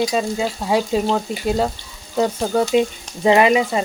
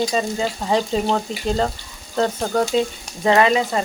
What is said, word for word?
कारण जास्त हाय फ्लेमवरती केलं तर सगळं ते जळायल्यासारखं